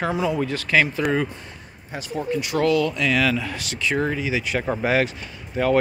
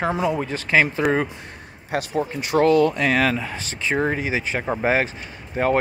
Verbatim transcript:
terminal. We just came through passport control and security. They check our bags. They always